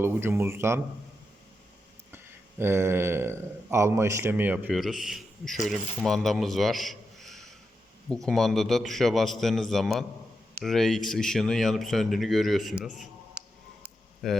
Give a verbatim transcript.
Ucumuzdan e, alma işlemi yapıyoruz. Şöyle bir kumandamız var. Bu kumandada tuşa bastığınız zaman R X ışığının yanıp söndüğünü görüyorsunuz. E,